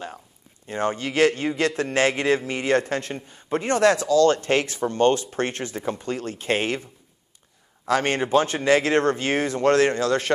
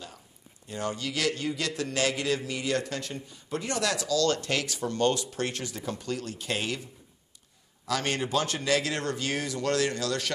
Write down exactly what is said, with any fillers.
now. You know, you get you get the negative media attention, but you know that's all it takes for most preachers to completely cave. I mean, a bunch of negative reviews, and what are they? You know, they're shutting